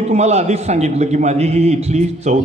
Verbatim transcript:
तुम्हाला आधीच सांगितलं की माझी ही इथली चौ